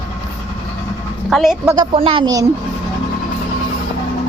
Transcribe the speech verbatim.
Kaliit baga po namin.